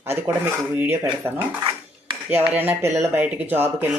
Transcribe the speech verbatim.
అది కూడా మీకు వీడియో పెడతాను. ఎవరైనా పిల్లలు బయటికి జాబ్కి వెళ్ళి